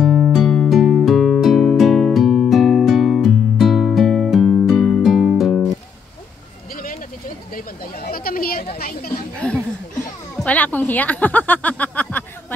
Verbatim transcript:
Huwag ka mahiya, kain ka lang. Wala akong hiya.